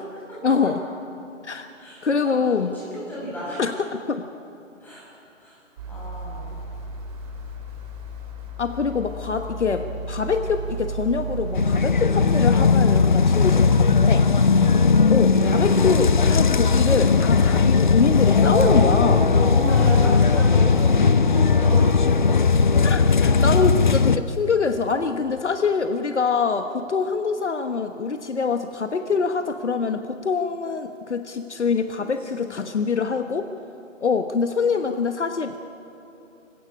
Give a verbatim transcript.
어. 그리고 충격적이다. 아 그리고 막 과, 이게 바베큐 이게 저녁으로 뭐 바베큐 파티를 하자 이러고 친구들이 갔는데 어 바베큐 고기를 다 자기 본인들이 싸우는 거야. 나는 진짜 되게 충격이었어. 아니 근데 사실 우리가 보통 한국 사람은 우리 집에 와서 바베큐를 하자 그러면은 보통은 그 집 주인이 바베큐를 다 준비를 하고 어 근데 손님은 근데 사실